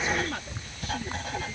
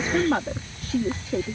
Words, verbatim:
My mother, she is so